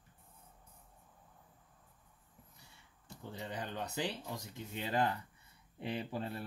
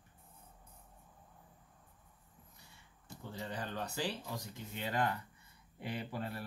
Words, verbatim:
Podría dejarlo así, o si quisiera eh, ponerle